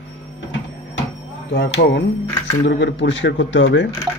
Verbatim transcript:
তো এখন সুন্দর করে পরিষ্কার করতে হবে।